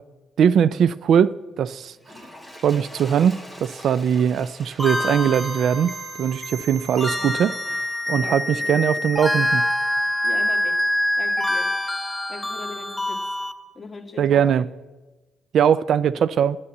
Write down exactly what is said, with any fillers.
Definitiv cool. Das freut mich zu hören, dass da die ersten Schritte jetzt eingeleitet werden. Da wünsche ich dir auf jeden Fall alles Gute und halt mich gerne auf dem Laufenden. Ja, mach ich. Danke dir. Danke für deine ganzen Tipps. Und noch einen schönen Sehr gerne. Dir auch. Danke. Ciao, ciao.